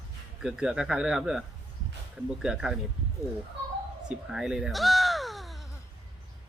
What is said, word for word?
เกลือเกลือคักๆเลยครับเด้อคันบ่เกลือคักนี่โอ้สิบหายเลยนะครับ